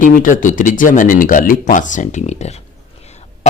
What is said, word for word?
Centimetre तो त्रिज्या मैंने निकाल ली पाँच सेंटीमीटर।